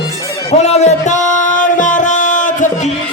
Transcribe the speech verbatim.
बोला वेताळ महाराज की